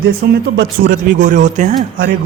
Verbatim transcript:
देशों में तो बदसूरत भी गोरे होते हैं। अरे